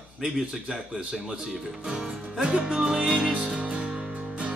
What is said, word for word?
Maybe it's exactly the same. Let's see if it. I got the ladies